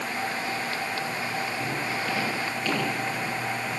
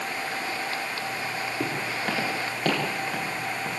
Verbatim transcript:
(no speech)